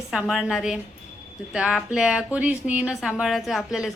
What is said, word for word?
सांभाळणारे. तर आपल्या कोणीच नाही न सांभाळायचं, आपल्यालाच